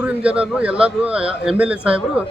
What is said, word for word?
ಜನನು ಎಲ್ಲರೂ M L A ಸಾಹೇಬರು